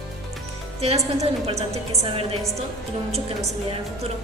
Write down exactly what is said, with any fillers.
Te das cuenta de lo importante que es saber de esto y lo mucho que nos servirá en el futuro.